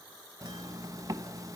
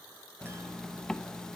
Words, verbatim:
(no speech)